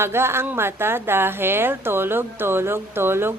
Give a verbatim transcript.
Maga ang mata dahil tulog, tulog, tulog.